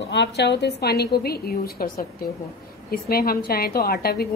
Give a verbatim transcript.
तो आप चाहो तो इस पानी को भी यूज कर सकते हो। इसमें हम चाहें तो आटा भी